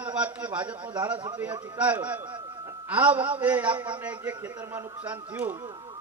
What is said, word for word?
ભાજપનો ધારાસભ્ય ચૂંટાયો આ વખતે આપણને જે ખેતરમાં નુકસાન થયું